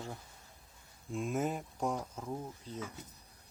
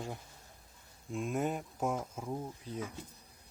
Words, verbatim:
Не парує.